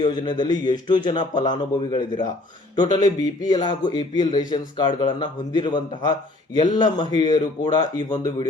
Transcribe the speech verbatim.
ಯೋಜನೆಯಲ್ಲಿ ಎಷ್ಟು ಜನ ಫಲಾನುಭವಿಗಳಿದ್ದೀರಾ? ಟೋಟಲಿ ಬಿ ಪಿ ಎಲ್ ಹಾಗೂ ಎ ಪಿ ಎಲ್ ರೇಷನ್ಸ್ ಕಾರ್ಡ್ಗಳನ್ನ ಹೊಂದಿರುವಂತಹ ಎಲ್ಲ ಮಹಿಳೆಯರು ಕೂಡ ಈ ಒಂದು ವಿಡಿಯೋ